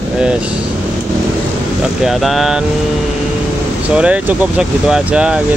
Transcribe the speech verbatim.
Yes. Kegiatan sore cukup segitu aja.